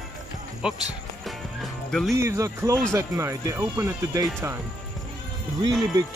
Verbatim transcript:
Oops. The leaves are closed at night. They open at the daytime. Really big